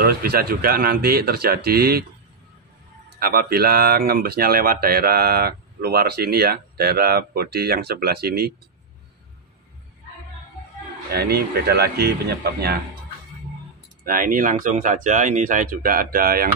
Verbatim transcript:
Terus bisa juga nanti terjadi apabila ngembusnya lewat daerah luar sini ya, daerah bodi yang sebelah sini. Ya, ini beda lagi penyebabnya. Nah, ini langsung saja, ini saya juga ada yang